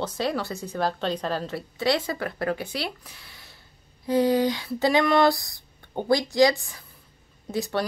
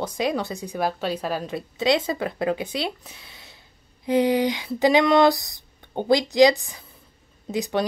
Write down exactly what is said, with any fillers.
José. No sé si se va a actualizar a Android trece, pero espero que sí. Eh, tenemos widgets disponibles